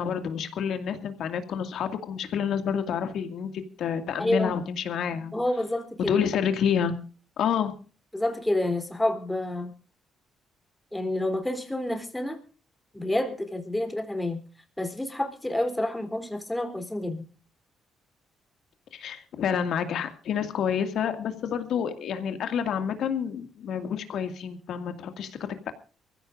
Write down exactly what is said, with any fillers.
برضو مش كل الناس تنفع انها تكون اصحابك، ومش كل الناس برضو تعرفي ان انت ت- تأمنها ايوه، وتمشي معاها هو بالظبط كده. وتقولي سرك ليها. اه. بالظبط كده، يعني الصحاب آه، يعني لو ما كانش فيهم نفسنا بجد كانت الدنيا تبقى تمام. بس في صحاب كتير قوي صراحه ما فيهمش نفسنا وكويسين جدا. فعلا معاكي حق، في ناس كويسة بس برضو يعني الأغلب عامة ما بيبقوش كويسين، فما تحطيش ثقتك